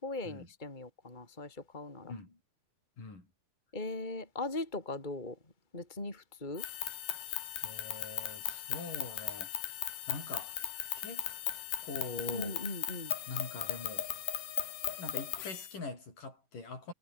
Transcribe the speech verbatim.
ホエイにしうん。てみようかな、最初買うなら。うん。うん。えー、味とかどう？別に普通？えー、そうね。なんか、結構、うんうんうん。なんかでも、なんか一回好きなやつ買って、あ、こ